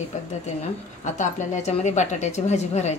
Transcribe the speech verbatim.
पद्धतीनं आता आपल्याला याच्यामध्ये बटाट्याची भाजी भरायची.